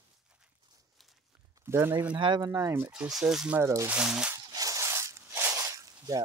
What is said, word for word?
Doesn't even have a name. It just says Meadows on it.